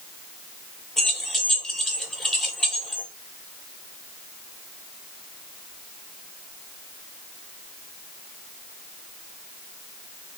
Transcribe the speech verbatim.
(no speech)